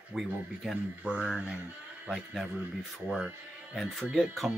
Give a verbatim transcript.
we will begin burning like never before and forget